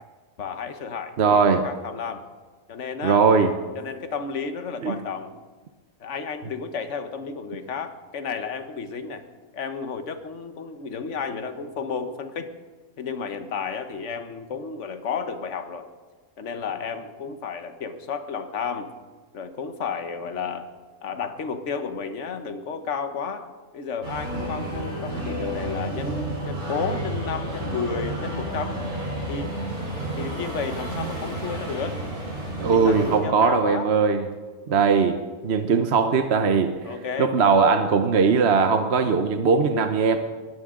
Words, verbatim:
và hãy sợ hãi rồi các tham lam. Cho nên á, rồi cho nên cái tâm lý nó rất là quan trọng. Anh anh đừng có chạy theo cái tâm lý của người khác. Cái này là em cũng bị dính này. Em hồi trước cũng cũng giống như anh vậy đó, cũng FOMO, cũng phân khích. Thế nhưng mà hiện tại á, thì em cũng gọi là có được bài học rồi. Cho nên là em cũng phải là kiểm soát cái lòng tham, rồi cũng phải gọi là à, đặt cái mục tiêu của mình nhé, đừng có cao quá. Bây giờ ai cũng mong trong thị trường này là nhân nhân cố, nhân năm, nhân mười, nhân một trăm thì thì như vậy làm sao mà không thua nó được. Ôi không có đâu em ơi. Đây nhân chứng sống tiếp đây. Okay. Lúc đầu anh cũng nghĩ là không có vụ nhân bốn nhân năm như em,